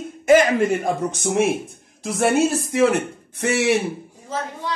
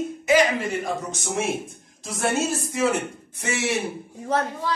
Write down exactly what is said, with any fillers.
اعمل الابروكسيميت تو ذا نيرست يونت فين؟